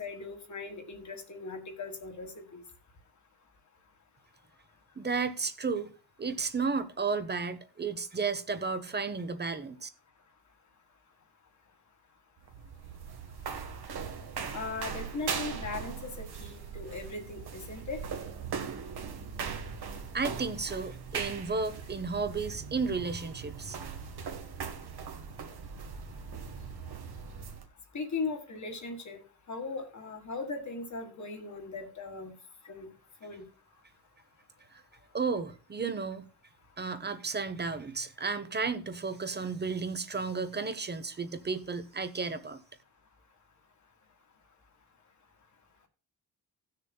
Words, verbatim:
I do find interesting articles or recipes. That's true. It's not all bad, it's just about finding a balance. Uh, definitely, balance is a key to everything, isn't it? I think so, in work, in hobbies, in relationships. Speaking of relationship, how uh, how the things are going on that uh, from front? Oh, you know, uh, ups and downs. I'm trying to focus on building stronger connections with the people I care about.